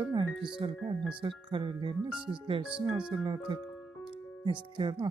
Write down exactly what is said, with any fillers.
En güzel ve en özel karelerini sizler için hazırladık. Neslihan